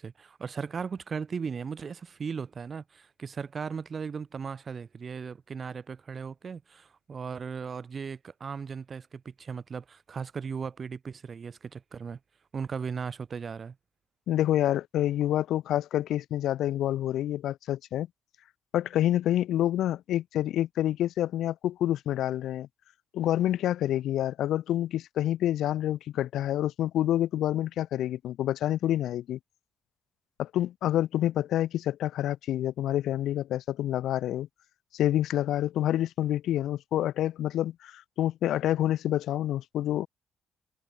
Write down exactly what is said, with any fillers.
थे। और सरकार कुछ करती भी नहीं है, मुझे ऐसा फील होता है ना कि सरकार मतलब एकदम तमाशा देख रही है किनारे पे खड़े होके। और और ये एक आम जनता इसके पीछे, मतलब खासकर युवा पीढ़ी पिस रही है इसके चक्कर में, उनका विनाश होते जा रहा है। देखो यार, अ, युवा तो खास करके इसमें ज्यादा इन्वॉल्व हो रही है, ये बात सच है। बट कहीं ना कहीं लोग ना एक जरी, एक तरीके से अपने आप को खुद उसमें डाल रहे हैं। तो गवर्नमेंट क्या करेगी यार? अगर तुम किस कहीं पे जान रहे हो कि गड्ढा है और उसमें कूदोगे तो गवर्नमेंट क्या करेगी? तुमको बचाने थोड़ी ना आएगी। अब तुम, अगर तुम्हें पता है कि सट्टा खराब चीज है, तुम्हारी फैमिली का पैसा तुम लगा रहे हो, सेविंग्स लगा रहे हो, तुम्हारी रिस्पॉन्सिबिलिटी है ना उसको अटैक, मतलब तुम उस पर अटैक होने से बचाओ ना उसको। जो